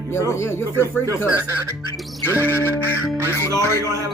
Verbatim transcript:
You yeah, well, yeah, you feel free, feel free to cuss. This is already going to have